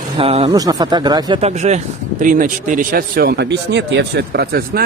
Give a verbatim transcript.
Нужна фотография также три на четыре. Сейчас все вам объяснит. Я все этот процесс знаю.